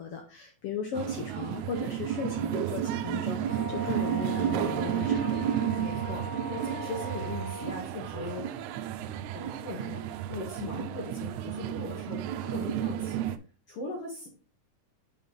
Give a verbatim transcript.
的，比如说起床或者是睡前多做几分钟，就不容易很多的长没错，其实我们需要确实不能或者起床或者起床或者或者或者除了和洗